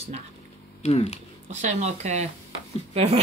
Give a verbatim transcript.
snap. Mm. Och sen åker